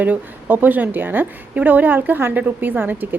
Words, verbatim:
ഒരു ഓപ്പർച്യൂണിറ്റിയാണ്. ഇവിടെ ഒരാൾക്ക് ഹൺഡ്രഡ് റുപ്പീസാണ് ടിക്കറ്റ്.